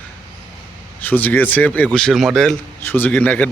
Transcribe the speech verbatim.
Suzuki S F একুশের model, Suzuki naked